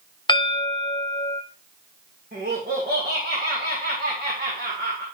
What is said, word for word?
(no speech)